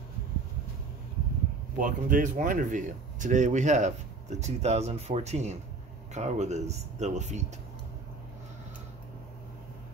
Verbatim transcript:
Welcome to today's wine review. Today we have the two thousand fourteen Carruthers de Lafite.